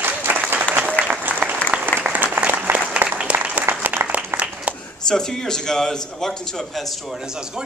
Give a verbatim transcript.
So a few years ago, I, was, I walked into a pet store, and as I was going